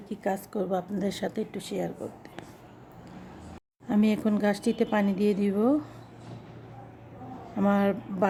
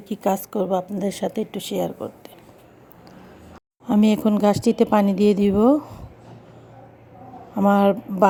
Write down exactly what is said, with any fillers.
কি কাজ করব আপনাদের সাথে একটু শেয়ার করতে। আমি এখন গাছটিতে পানি দিয়ে দিব। আমার